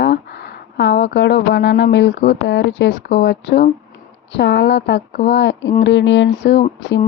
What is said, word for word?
Avocado banana milk తయారు చేసుకోవచ్చు. చాలా తక్కువ ఇంగ్రీడియంట్స్